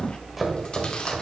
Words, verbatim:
(no speech)